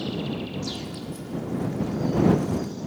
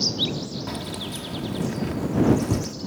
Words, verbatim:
(no speech)